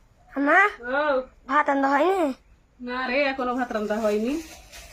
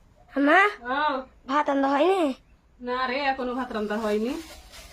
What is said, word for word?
ভাত রান্না হয়নি? না রে, এখনো ভাত রান্না হয়নি।